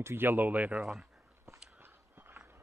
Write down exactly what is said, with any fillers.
to yellow later on.